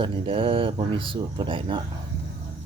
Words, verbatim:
นี่เด้อบ่มีสูตรบ่ได้เนาะ